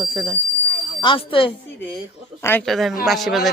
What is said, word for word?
হচ্ছে না আস্তে আরেকটা দেন বাঁশি বাজাই